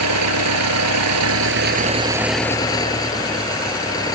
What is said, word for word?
(no speech)